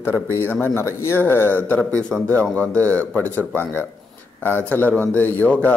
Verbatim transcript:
Therapy இந்த மாதிரி நிறைய தெரப்பிஸ் வந்து அவங்க வந்து படிச்சிருப்பாங்க. சிலர் வந்து யோகா